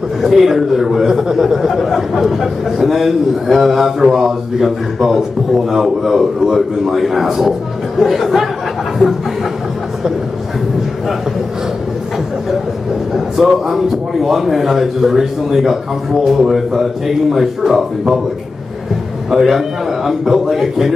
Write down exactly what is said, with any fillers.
Tater they're with. And then uh, after a while, it just becomes a boat pulling out without looking like an asshole. So I'm twenty-one and I just recently got comfortable with uh, taking my shirt off in public. Like I'm kind of I'm built like a kinder.